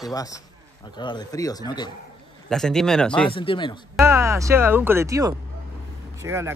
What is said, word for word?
te vas a cagar de frío, sino que... La sentís menos, sí. Vas a sentir menos. Ah, ¿llega algún colectivo? Llega la